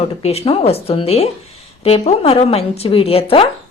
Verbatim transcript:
Notification వస్తుంది. రేపు మరో మంచి వీడియోతో